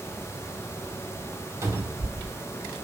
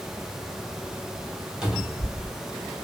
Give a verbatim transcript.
(no speech)